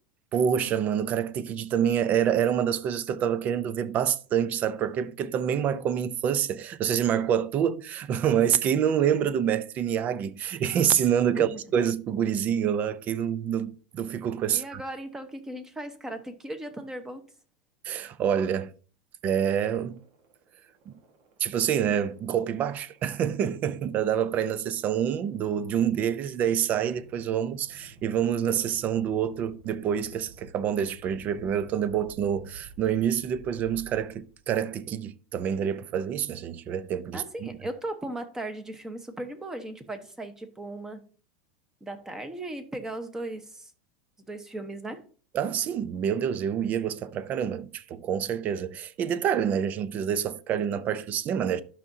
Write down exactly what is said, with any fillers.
Poxa, mano, o Karate Kid também era, era uma das coisas que eu tava querendo ver bastante, sabe por quê? Porque também marcou minha infância. Não sei se marcou a tua, mas quem não lembra do mestre Miyagi ensinando aquelas coisas pro gurizinho lá, quem não, não, não ficou com E essa. agora, então, o que que a gente faz? Karate Kid ou Thunderbolts? Olha, é tipo assim, né? Golpe baixo. Já dava pra ir na sessão um do, de um deles, e daí sai, depois vamos, e vamos na sessão do outro depois que, que acabar um desses. Tipo, a gente vê primeiro o Thunderbolts no, no início, e depois vemos Karate, Karate Kid. Também daria pra fazer isso, né? Se a gente tiver tempo Assim, disponível. eu topo uma tarde de filme super de boa. A gente pode sair, tipo, uma da tarde e pegar os dois, os dois filmes, né? Ah, sim, meu Deus, eu ia gostar pra caramba, tipo, com certeza. E detalhe, né? A gente não precisa daí só ficar ali na parte do cinema, né?